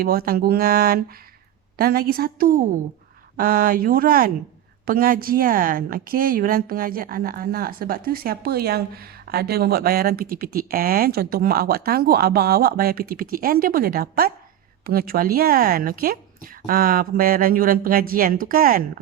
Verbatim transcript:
di bawah tanggungan. Dan lagi satu, uh, yuran pengajian. Okey, yuran pengajian anak-anak. Sebab tu siapa yang ada membuat bayaran P T P T N, contoh mak awak tanggung, abang awak bayar P T P T N, dia boleh dapat pengecualian. Okey, uh, pembayaran yuran pengajian tu kan.